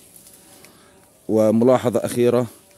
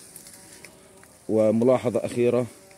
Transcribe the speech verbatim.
وملاحظة أخيرة،